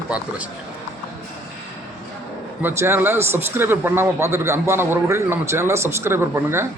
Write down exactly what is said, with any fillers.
பார்த்து ரசிங்க. நம்ம சேனலை சப்ஸ்கிரைபர் பண்ணாமல் பார்த்துட்டு இருக்க அன்பான உறவுகள் நம்ம சேனலை சப்ஸ்கிரைபர் பண்ணுங்கள்.